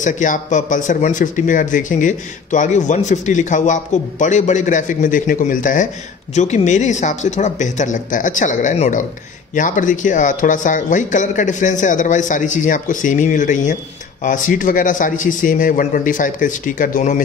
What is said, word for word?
जैसा कि आप पल्सर वन फिफ्टी में अगर देखेंगे तो आगे वन फिफ्टी लिखा हुआ आपको बड़े बड़े ग्राफिक में देखने को मिलता है, जो कि मेरे हिसाब से थोड़ा बेहतर लगता है, अच्छा लग रहा है नो डाउट। यहाँ पर देखिए थोड़ा सा वही कलर का डिफरेंस है, अदरवाइज सारी चीज़ें आपको सेम ही मिल रही हैं। सीट वगैरह सारी चीज़ सेम है, वन ट्वेंटी फाइव का स्टिकर दोनों में